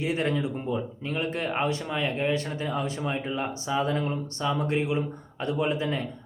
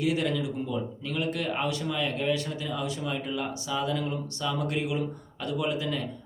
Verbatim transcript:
degree തിരഞ്ഞെടുക്കുമ്പോൾ നിങ്ങൾക്ക് ആവശ്യമായ ഗവേഷണത്തിന് ആവശ്യമായിട്ടുള്ള സാധനങ്ങളും സാമഗ്രികളും അതുപോലെ തന്നെ